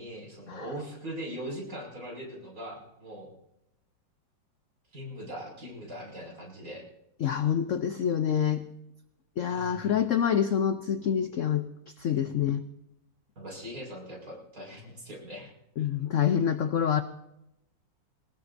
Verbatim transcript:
その往復でよじかん取られるのが、もう、勤務だ、勤務だ、みたいな感じで。いや、本当ですよね。いやー、フライト前にその通勤時間はきついですね。なんか シーエー さんってやっぱ大変ですよね。うん、大変なところは